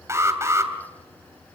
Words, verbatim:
(no speech)